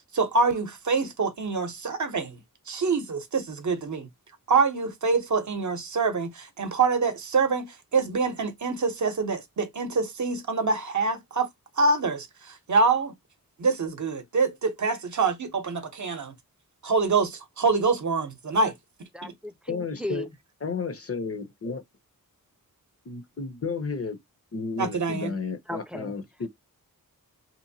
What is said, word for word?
So are you faithful in your serving? Jesus, this is good to me. Are you faithful in your serving? And part of that serving is being an intercessor that, that intercedes on the behalf of others. Y'all, this is good. This, this, Pastor Charles, you opened up a can of Holy Ghost, Holy Ghost worms tonight. Doctor T T. I want to say, what, go ahead. Doctor Diane. Diane. Okay. Uh,